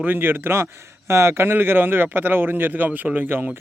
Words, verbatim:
உறிஞ்சி எடுத்துரும். கண்ணில் இருக்கிற வந்து வெப்பத்தில் உறிஞ்சி எடுத்துக்கும் அப்படி சொல்லிக்கோங்க.